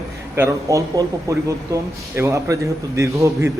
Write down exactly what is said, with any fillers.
কারণ অল্প অল্প পরিবর্তন এবং আপনারা যেহেতু দীর্ঘ